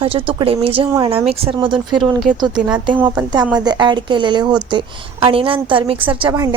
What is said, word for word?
चे तुकडे मी जेव्हा ना मिक्सरमधून फिरवून घेत होती ना तेव्हा पण त्यामध्ये ॲड केलेले होते आणि नंतर मिक्सरच्या भांड्यात